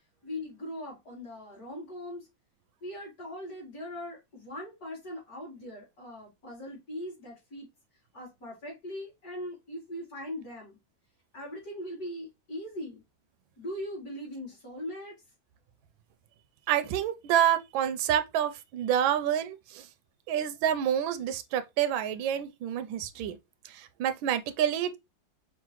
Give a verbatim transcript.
We grow up on the rom-coms. We are told that there are one person out there, a puzzle piece that fits us perfectly, and if we find them, everything will be easy. Do you believe in soulmates? I think the concept of the one is the most destructive idea in human history. Mathematically,